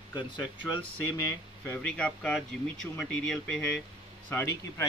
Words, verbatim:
Conceptual same है। Fabric आपका Jimmy Choo material पे है। साड़ी की प्राइस